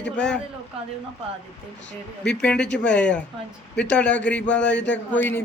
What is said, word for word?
ਲੋਕਾਂ ਦੇ ਉਹਨਾਂ ਪਾ ਦਿੱਤੇ ਵੀ ਪਿੰਡ 'ਚ ਪਏ ਆ ਵੀ ਤੁਹਾਡਾ ਗਰੀਬਾਂ ਦਾ ਅਜੇ ਤੱਕ ਕੋਈ ਨਹੀਂ